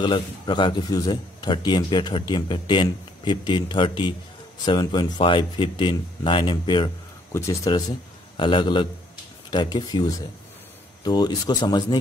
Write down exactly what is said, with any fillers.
अलग प्रकार के फ्यूज है, thirty ampere, thirty ampere, ten, fifteen, thirty, seven point five, fifteen, nine ampere, कुछ इस तरह से अलग अलग टाइप के फ्यूज है। तो इसको समझने